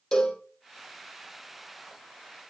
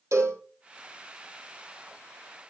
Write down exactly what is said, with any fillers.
(no speech)